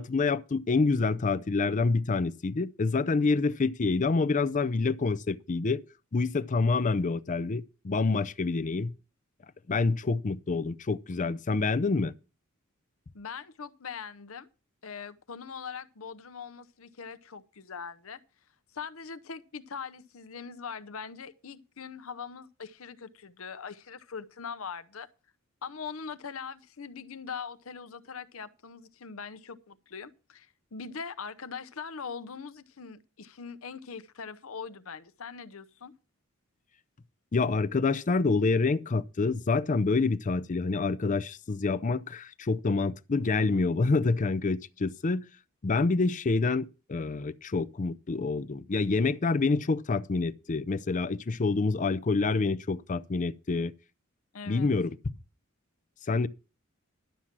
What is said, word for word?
Hayatımda yaptığım en güzel tatillerden bir tanesiydi. E zaten diğeri de Fethiye'ydi ama o biraz daha villa konseptliydi. Bu ise tamamen bir oteldi. Bambaşka bir deneyim. Yani ben çok mutlu oldum. Çok güzeldi. Sen beğendin mi? Ben çok beğendim. Ee, konum olarak Bodrum olması bir kere çok güzeldi. Sadece tek bir talihsizliğimiz vardı bence. İlk gün havamız aşırı kötüydü. Aşırı fırtına vardı. Ama onun da telafisini bir gün daha otele uzatarak yaptığımız için bence çok mutluyum. Bir de arkadaşlarla olduğumuz için işin en keyifli tarafı oydu bence. Sen ne diyorsun? Ya arkadaşlar da olaya renk kattı. Zaten böyle bir tatili hani arkadaşsız yapmak çok da mantıklı gelmiyor bana da kanka açıkçası. Ben bir de şeyden e, çok mutlu oldum. Ya yemekler beni çok tatmin etti. Mesela içmiş olduğumuz alkoller beni çok tatmin etti. Evet. Bilmiyorum. Sen